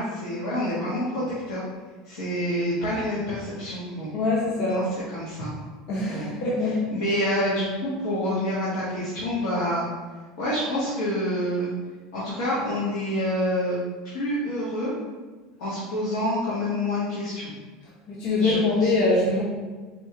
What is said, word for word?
c'est ouais, on est vraiment protecteur. C'est pas les mêmes perceptions. Bon, Ouais, c'est ça. ça c'est comme ça. Bon. Mais euh, du coup, pour revenir à ta question, bah ouais, je pense que en tout cas, on est euh, plus heureux en se posant quand même moins de questions. Mais tu voudrais Je pense. demander, heu, justement